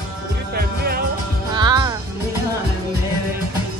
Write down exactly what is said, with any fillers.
हाँ